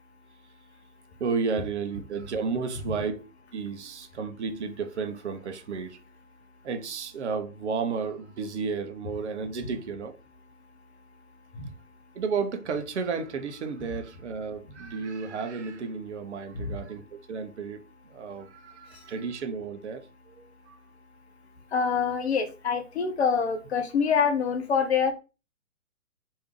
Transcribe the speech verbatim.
Oh yeah, really. The Jammu's vibe is completely different from Kashmir. It's uh, warmer, busier, more energetic, you know. What about the culture and tradition there? Uh, do you have anything in your mind regarding culture and pre- uh, tradition over there? Uh, yes, I think uh, Kashmir are known for their